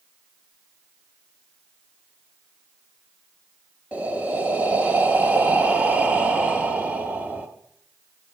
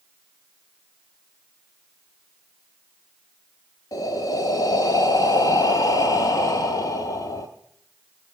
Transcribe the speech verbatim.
(no speech)